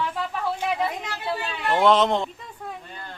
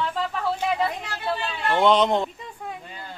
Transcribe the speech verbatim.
Papahula daw dito, man. Hawakan mo. Dito, saan?